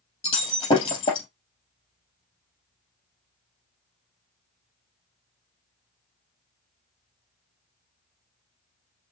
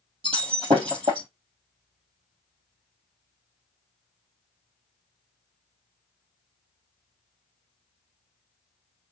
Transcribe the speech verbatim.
(no speech)